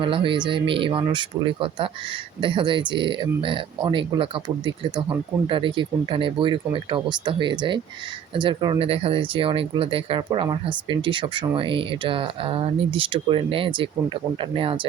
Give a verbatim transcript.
বেলা হয়ে যায়, মেয়ে মানুষ বলে কথা, দেখা যায় যে অনেকগুলো কাপড় দেখলে তখন কোনটা রেখে কোনটা নেব এরকম একটা অবস্থা হয়ে যায়। যার কারণে দেখা যায় যে অনেকগুলো দেখার পর আমার হাজব্যান্ডই সবসময় এটা নির্দিষ্ট করে নেয় যে কোনটা কোনটা নেওয়া যায়।